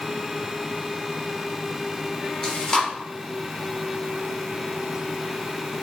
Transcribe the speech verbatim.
(no speech)